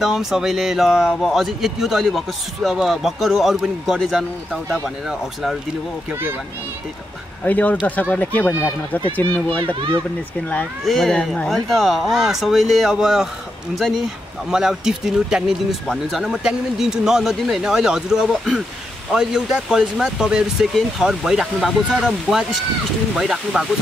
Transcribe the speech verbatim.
एकदम सबैले ल अब अझै यो त अहिले भक्क अब भक्कर हो अरू पनि गर्दै जानु यताउता भनेर हौसलाहरू दिनुभयो ओके ओके भने त्यही त अहिले अरू दर्शकहरूले के भनिराख्नु जति चिन्नुभयो अहिले त भिडियो पनि निस्किन लाग्यो अहिले त अँ सबैले अब हुन्छ नि मलाई अब टिप्स दिनु ट्याग्ने दिनुहोस् भन्नुहुन्छ होइन म ट्याग्ने पनि दिन्छु न नदिनु होइन अहिले हजुर अब अहिले एउटा कलेजमा तपाईँहरू सेकेन्ड थर्ड भइराख्नु भएको छ र उहाँ स्टुडेन्ट भइराख्नु भएको छ